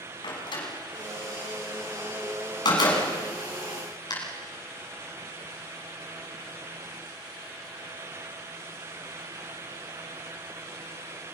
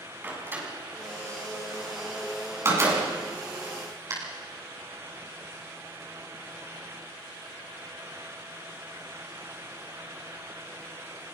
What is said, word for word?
(no speech)